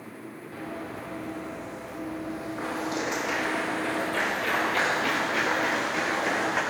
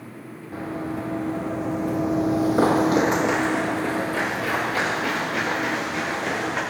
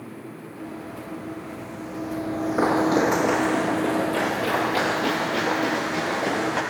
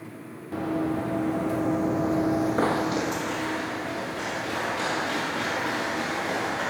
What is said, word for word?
(no speech)